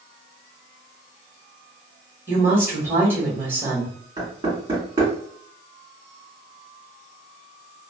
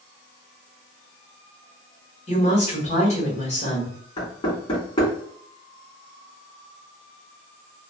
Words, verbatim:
You must reply to it, my son.